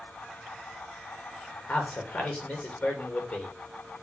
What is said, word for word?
How surprised Missus Burton would be!